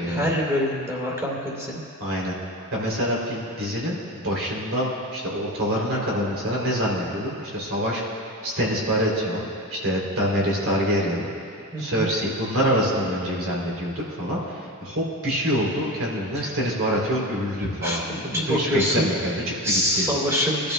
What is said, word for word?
Her bölümünde var kanka dizinin. Aynen. Ya mesela film, dizinin başından işte ortalarına kadar mesela ne zannediyorduk? İşte savaş Stannis Baratheon, işte Daenerys Targaryen, Hı hı. Cersei bunlar arasından dönecek zannediyorduk falan. Hop bir şey oldu kendine Stannis Baratheon öldü falan. Bir Hiç bakıyorsun beklenmedik. Yani çıktı gitti. savaşın